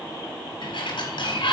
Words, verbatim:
(no speech)